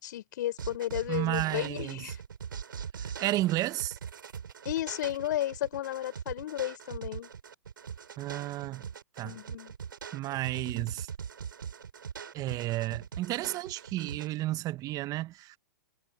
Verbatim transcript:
que responder às vezes Mas... Era em inglês? Isso, em inglês, só que meu namorado fala inglês também. Ah, tá. Uhum. Mas... É interessante que ele não sabia, né?